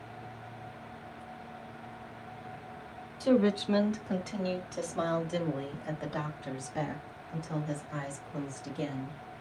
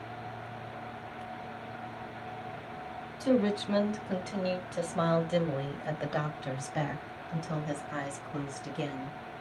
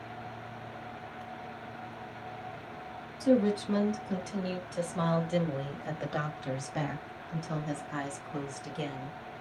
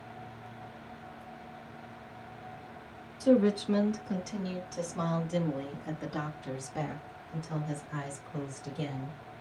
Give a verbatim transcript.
Sir Richmond continued to smile dimly at the doctor's back until his eyes closed again,